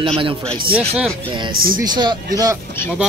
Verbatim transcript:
Naman ng fries. Yes, sir. Yes. Hindi siya, di ba, mababa.